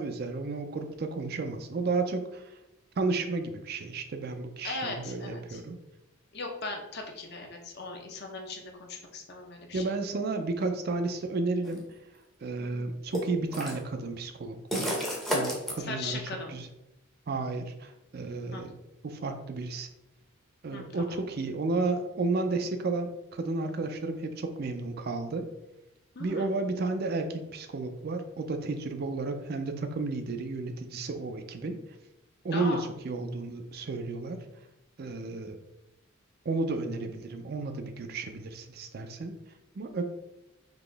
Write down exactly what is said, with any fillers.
özel, onu o grupta konuşamazsın. O daha çok tanışma gibi bir şey işte. Ben bu kişiyle Evet, böyle evet. yapıyorum. Yok ben tabii ki de evet. O insanların içinde konuşmak istemem öyle bir Ya ben şey. sana birkaç tanesini öneririm. Ee, çok iyi bir tane kadın psikolog var. O kadınlara Sarışın çok kadın. güzel. Hayır. Ee, Hı. Bu farklı birisi. Ee, Hı, O tamam. çok iyi. Ona ondan destek alan kadın arkadaşlarım hep çok memnun kaldı. Bir o Hmm. var, bir tane de erkek psikolog var. O da tecrübe olarak hem de takım lideri, yöneticisi o ekibin. Onun da Aa, çok iyi olduğunu söylüyorlar. Ee, Onu da önerebilirim. Onunla da bir görüşebilirsin istersen. Ama